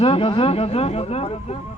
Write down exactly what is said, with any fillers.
ঠিক আছে ঠিক আছে